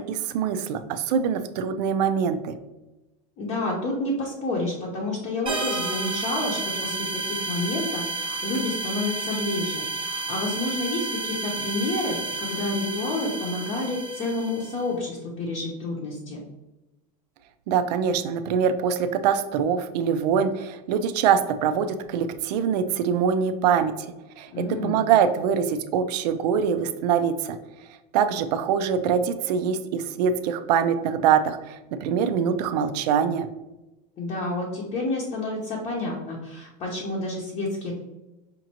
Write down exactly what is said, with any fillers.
и смысла, особенно в трудные моменты. Да, тут не поспоришь, потому что я вот тоже замечала, что после таких моментов люди становятся ближе. А возможно, есть какие-то примеры, когда ритуалы помогали целому сообществу пережить трудности? Да, конечно, например, после катастроф или войн люди часто проводят коллективные церемонии памяти. Это М, помогает выразить общее горе и восстановиться. Также похожие традиции есть и в светских памятных датах, например, минутах молчания. Да, вот теперь мне становится понятно, почему даже светские